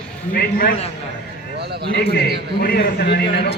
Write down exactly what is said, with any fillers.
குடியரசு அணியினரும்